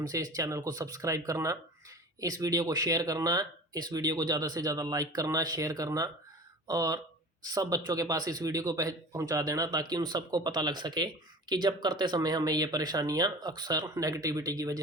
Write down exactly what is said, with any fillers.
हमसे इस चैनल को सब्सक्राइब करना, इस वीडियो को शेयर करना, इस वीडियो को ज़्यादा से ज़्यादा लाइक करना, शेयर करना और सब बच्चों के पास इस वीडियो को पहुंचा देना ताकि उन सबको पता लग सके कि जब करते समय हमें ये परेशानियां अक्सर नेगेटिविटी की वजह